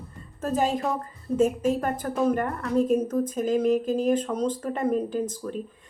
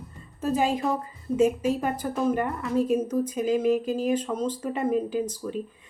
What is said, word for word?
তো যাই হোক, দেখতেই পাচ্ছ তোমরা, আমি কিন্তু ছেলে মেয়েকে নিয়ে সমস্তটা মেনটেন্স করি।